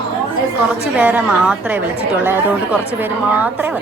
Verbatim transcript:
കുറച്ച് പേരെ മാത്രമേ വിളിച്ചിട്ടുള്ളൂ, അതുകൊണ്ട് കുറച്ച് പേര് മാത്രമേ